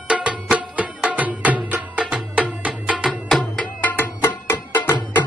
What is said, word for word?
(no speech)